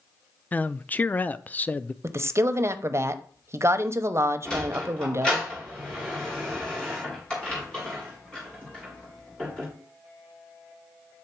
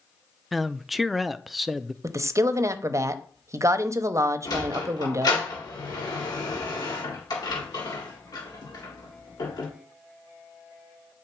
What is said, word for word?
Um, cheer up, said the With the skill of an acrobat, he got into the lodge by an upper window